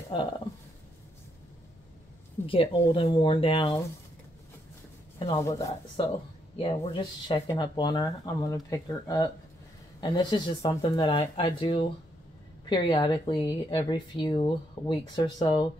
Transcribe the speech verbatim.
uh, get old and worn down and all of that. So yeah, we're just checking up on her. I'm gonna pick her up, and this is just something that I I do periodically every few weeks or so,